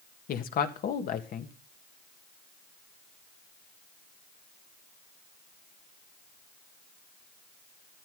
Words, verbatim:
He has caught cold, I think.